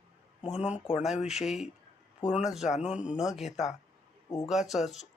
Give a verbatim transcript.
म्हणून कोणाविषयी पूर्ण जाणून न घेता उगाचच